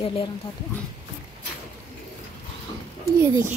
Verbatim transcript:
ले रहा था तो ये देखिए